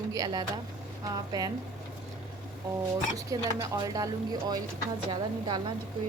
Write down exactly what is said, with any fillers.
लूँगी अलहदा पैन और उसके अंदर मैं ऑयल डालूँगी। ऑयल इतना ज़्यादा नहीं डालना, जो कोई